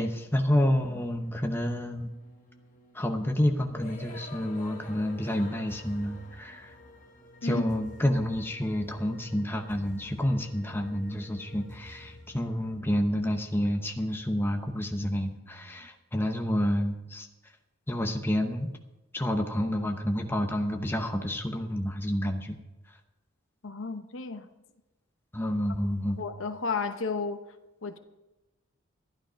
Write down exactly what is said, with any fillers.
然后可能好的地方可能就是我可能比较有耐心了，就嗯更容易去同情他人，去共情他人，就是去听别人的那些倾诉啊、故事之类的。可能如果是如果是别人做我的朋友的话，可能会把我当一个比较好的树洞吧，这种感觉。哦，这样子。嗯嗯嗯嗯。我的话就我